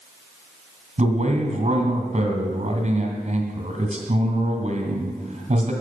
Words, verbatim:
The wave runner boat riding at anchor, its owner awaiting, as the